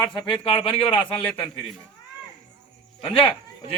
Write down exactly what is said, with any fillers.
सफेद कार्ड बन गया और आसन लेते फिरी में, समझा।